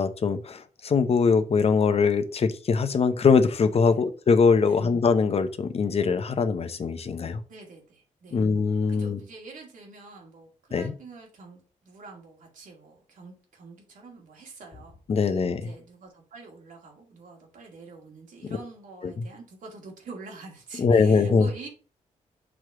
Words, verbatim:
아 좀 승부욕 뭐 이런 거를 즐기긴 하지만 그럼에도 불구하고 즐거우려고 한다는 걸 좀 인지를 하라는 말씀이신가요? 네네네. 네. 그죠. 음. 이제 예를 들면 뭐 네. 클라이밍을 경 누구랑 뭐 같이 뭐 경 경기처럼 뭐 했어요. 네네. 이제 누가 더 빨리 올라가고 누가 더 빨리 내려오는지 네 이런 거에 네. 대한 누가 더 높이 올라가는지 뭐 네네네. 이